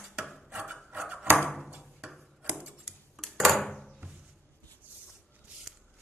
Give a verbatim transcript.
(no speech)